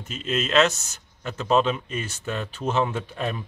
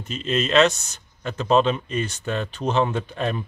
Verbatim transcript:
The A S at the bottom is the two hundred amp